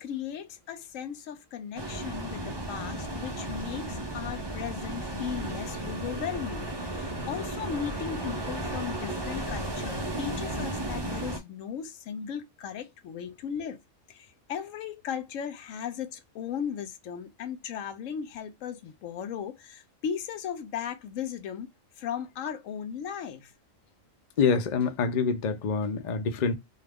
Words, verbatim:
creates a sense of connection with the past which makes our present feel less overwhelming. Also, meeting people from different cultures teaches us that there is no single correct way to live. Every culture has its own wisdom, and traveling helps us borrow pieces of that wisdom from our own life. Yes, I'm agree with that one. Uh, different